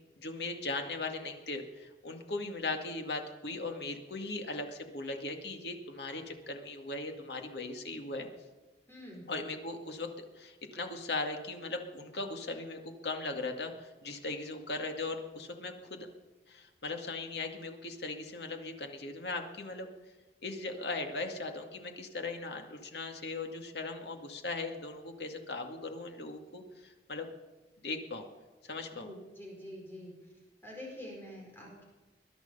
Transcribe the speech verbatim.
जो मेरे जानने वाले नहीं थे, उनको भी मिला के ये बात हुई और मेरे को ही अलग से बोला गया कि ये तुम्हारे चक्कर में ही हुआ है, ये तुम्हारी वजह से ही हुआ है। और मेरे को उस वक़्त इतना गुस्सा आ रहा है कि मतलब उनका गुस्सा भी मेरे को कम लग रहा था, जिस तरीके से वो कर रहे थे, और उस वक़्त मैं खुद मतलब समझ नहीं आया कि मेरे को किस तरीके से मतलब ये करनी चाहिए। तो मैं आपकी मतलब इस जगह एडवाइस चाहता हूँ कि मैं किस तरह इन आलोचना से और जो शर्म और गुस्सा है, इन दोनों को कैसे काबू करूँ, इन लोगों को मतलब देख पाऊँ, समझ पाऊँ? हुँ, जी, जी, जी। अ, देखिए मैं आप